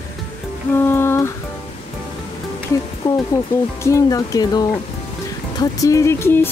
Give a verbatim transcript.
あー、結構ここ大きいんだけど立ち入り禁止